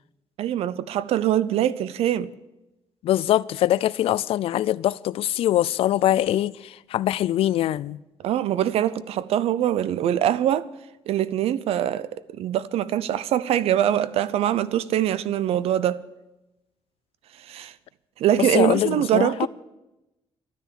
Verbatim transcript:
أيوه، ما أنا كنت حاطة اللي هو البلاك الخام. بالظبط، فده كفيل اصلا يعلي الضغط، بصي يوصله بقى ايه، حبة حلوين يعني. اه، ما بقولك انا كنت حاطاه هو وال- والقهوة الاتنين، فالضغط ما كانش احسن حاجة بقى وقتها، فما عملتوش تاني عشان الموضوع ده. لكن بصي اللي هقولك مثلا جربته. بصراحة.